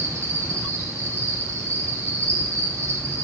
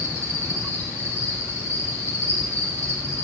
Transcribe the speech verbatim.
(no speech)